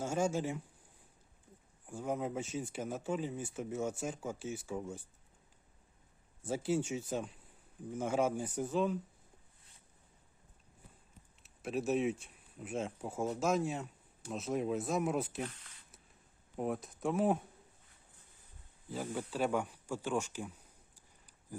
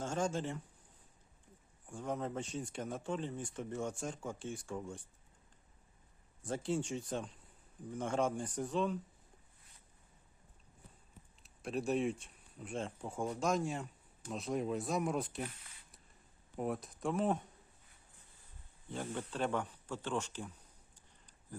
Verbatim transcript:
Виноградарі, з вами Бачинський Анатолій, місто Біла Церква, Київська область. Закінчується виноградний сезон. Передають вже похолодання, можливо і заморозки. От, тому якби треба потрошки